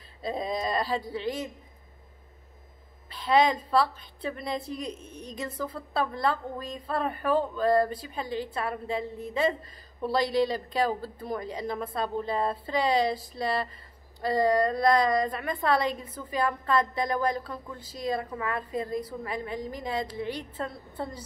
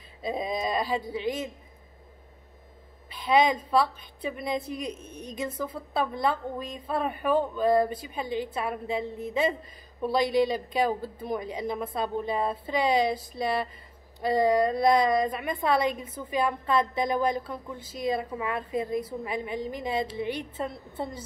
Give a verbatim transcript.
هذا العيد بحال فاق حتى بناتي يجلسوا في الطبله ويفرحوا، ماشي بحال العيد تاع رمضان اللي داز والله الا بكاو بالدموع، لان ما صابوا لا فراش لا لا زعما صاله يجلسوا فيها مقاده لا والو. كان كلشي راكم عارفين الرئيس والمع المعلمين. هذا العيد تن